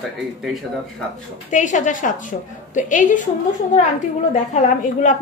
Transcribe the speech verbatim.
তেইশ হাজার সাতশো। তেইশ হাজার সাতশো। তো এই যে সুন্দর সুন্দর আংটিগুলো দেখালাম, এগুলো